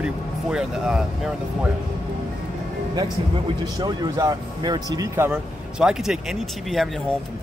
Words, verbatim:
Foyer, the uh, mirror in the foyer. Next thing, what we just showed you is our mirror T V cover. So I could take any T V you have in your home from